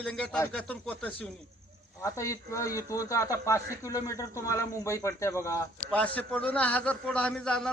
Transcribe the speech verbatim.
तालुक्यातून कोतशिवनी आता इथून आता पाचशे किलोमीटर तुम्हाला मुंबई पडते बघा. पाचशे पडून हजार पुढे आम्ही जाणार.